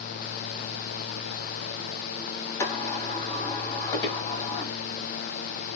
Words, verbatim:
Okay.